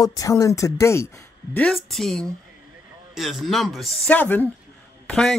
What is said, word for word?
telling today, this team is number seven playing